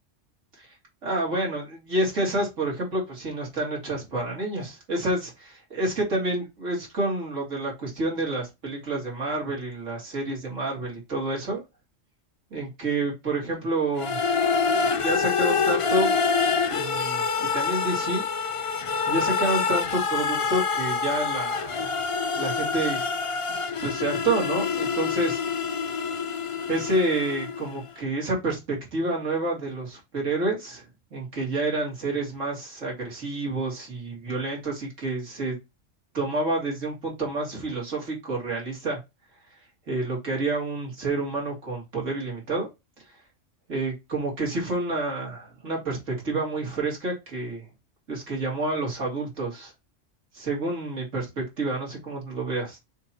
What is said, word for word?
Ah, bueno, y es que esas, por ejemplo, pues sí, no están hechas para niños. Esas, es que también es con lo de la cuestión de las películas de Marvel y las series de Marvel y todo eso, en que, por ejemplo, ya sacaron tanto, y, y también D C, ya sacaron tanto producto que ya la, la gente pues se hartó, ¿no? Entonces, ese, como que esa perspectiva nueva de los superhéroes, en que ya eran seres más agresivos y violentos y que se tomaba desde un punto más filosófico, realista, eh, lo que haría un ser humano con poder ilimitado, eh, como que sí fue una, una perspectiva muy fresca que, pues, que llamó a los adultos, según mi perspectiva, no sé cómo lo veas.